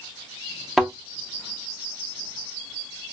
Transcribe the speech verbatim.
(no speech)